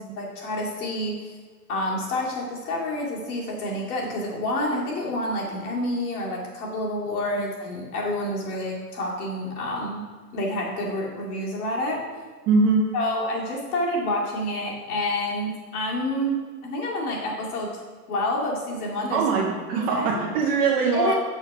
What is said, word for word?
like try to see um, Star Trek Discovery to see if it's any good because it won. I think it won like an Emmy or like a couple of awards, and everyone was really talking. Um, they had good re- reviews about it. Mm-hmm. So I just started watching it, and I'm I think I'm in like episode twelve of season one. There's Oh my God, it's really long.